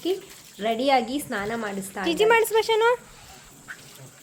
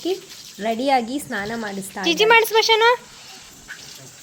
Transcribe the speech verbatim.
ರೆಡಿಯಾಗಿ ಸ್ನಾನ ಮಾಡಿಸ್ತಾ ಚಿಚಿ ಮಾಡಿಸ್ಬಾಷನು